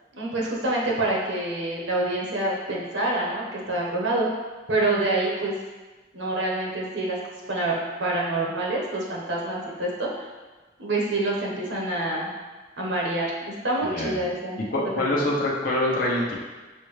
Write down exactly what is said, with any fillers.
Mm, pues, justamente para que la audiencia pensara, ¿no?, que estaba embrujado, pero de ahí, pues, no, realmente sí las cosas para paranormales, los fantasmas y todo esto, pues sí los empiezan a a marear. Está muy Ya. chida esa, ¿Y cua esa cuál es película. otra cuál otra hay en ti?